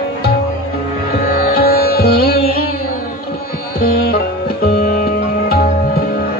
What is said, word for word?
(no speech)